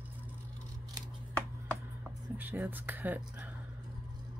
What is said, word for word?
Actually, let's cut